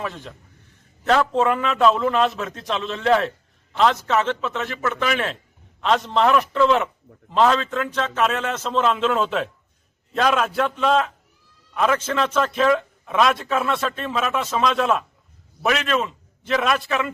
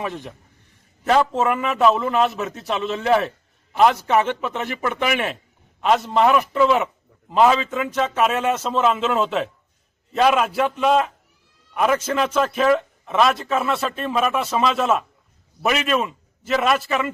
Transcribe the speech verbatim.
माझ्या त्या पोरांना डावलून आज भरती चालू झाली आहे। आज कागदपत्राची पडताळणी आहे। आज महाराष्ट्रभर महावितरणच्या कार्यालयासमोर आंदोलन होत आहे। या राज्यातला आरक्षणाचा खेळ राजकारणासाठी मराठा समाजाला बळी देऊन जे राजकारण